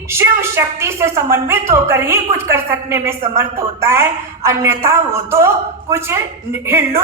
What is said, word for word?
शिव शक्ति से समन्वित होकर ही कुछ कर सकने में समर्थ होता है, अन्यथा वो तो कुछ हिल्लू